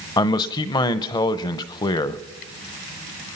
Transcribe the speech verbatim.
I must keep my intelligence clear.